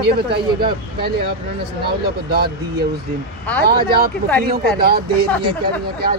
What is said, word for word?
ये बताइएगा, पहले आपने सनाउल्लाह को दाद दी है उस दिन, आज, आज आप वकीलों को दाद दे रही हैं, कह रही हैं क्या